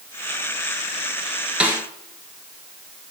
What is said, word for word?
(no speech)